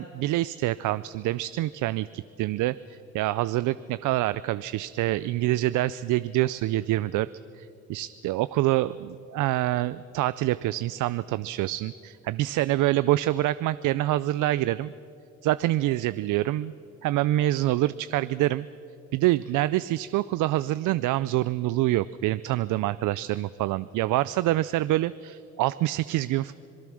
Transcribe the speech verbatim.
bile isteye kalmıştım. Demiştim ki hani ilk gittiğimde ya hazırlık ne kadar harika bir şey işte İngilizce dersi diye gidiyorsun yedi yirmi dört. İşte okulu eee, tatil yapıyorsun, insanla tanışıyorsun. Ha, bir sene böyle boşa bırakmak yerine hazırlığa girerim. Zaten İngilizce biliyorum. Hemen mezun olur çıkar giderim. Bir de neredeyse hiçbir okulda hazırlığın devam zorunluluğu yok. Benim tanıdığım arkadaşlarımın falan. Ya varsa da mesela böyle altmış sekiz gün